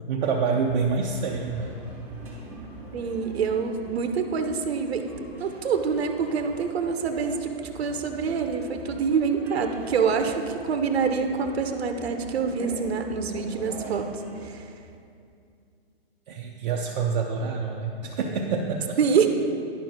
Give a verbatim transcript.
um trabalho bem mais sério. Sim, eu, muita coisa assim, não tudo, né? Porque não tem como eu saber esse tipo de coisa sobre ele. Foi tudo inventado, que eu acho que combinaria com a personalidade que eu vi assim, na, nos vídeos e nas fotos. E as fãs adoraram, né? Sim.